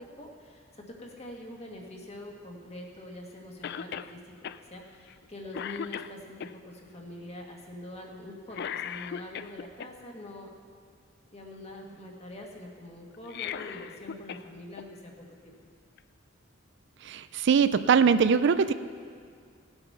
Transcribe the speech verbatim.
O sea, ¿tú crees que hay un beneficio concreto, ya sea emocional, artístico, que sea, que los niños pasen tiempo con su familia haciendo algo, un hobby, o sea, no algo de la casa, no, digamos, nada como tarea, sino como un hobby, una diversión con la familia, que sea poco tiempo? Sí, totalmente. Yo creo que